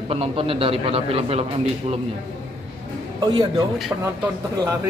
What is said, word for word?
Penontonnya daripada film-film M D sebelumnya. Oh iya dong, penonton terlari.